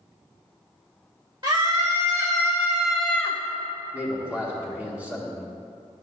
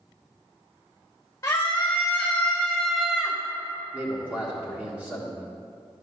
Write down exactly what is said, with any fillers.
Mabel clasped her hands suddenly.